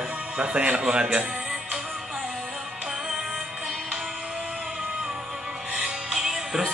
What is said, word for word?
Rasanya enak banget kan? Terus